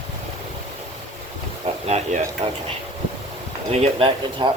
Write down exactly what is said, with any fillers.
But not yet. Okay. Let me get back to the top.